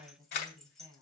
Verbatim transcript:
the Canadian fan.